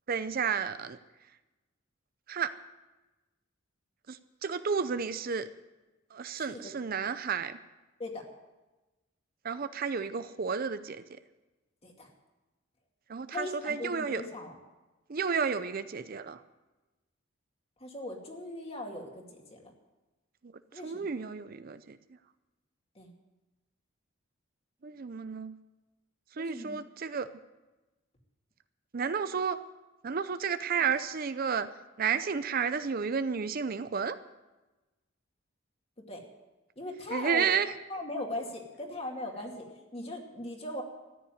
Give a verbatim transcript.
等一下，他这个肚子里是呃是是男孩，对的，然后他有一个活着的姐姐，对的，然后他说他又要有又要有一个姐姐了。他说我终于要有一个姐姐了。我终于要有一个姐姐了。对。为什么呢？所以说这个，难道说难道说这个胎儿是一个男性胎儿，但是有一个女性灵魂？不对，因为胎儿胎儿没有关系，跟胎儿没有关系，你就你就